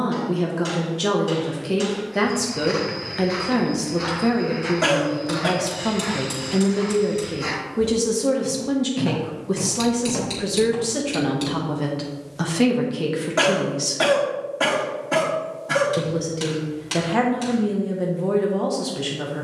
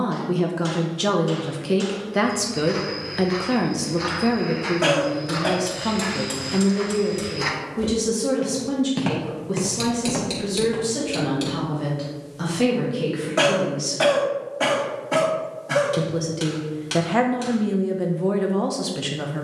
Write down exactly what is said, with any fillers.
Ah, we have got a jolly lot of cake. That's good. And Clarence looked very approving of the iced plum cake and the Madeira cake, which is a sort of sponge cake with slices of preserved citron on top of it. A favourite cake for kiddies. Duplicity that had not Amelia been void of all suspicion of her